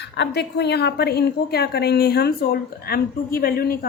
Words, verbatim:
अब देखो यहाँ पर इनको क्या करेंगे हम, सोल्व एम टू की वैल्यू निकाल